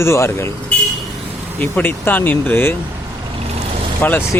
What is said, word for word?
எழுதுவார்கள். இப்படித்தான் இன்று பல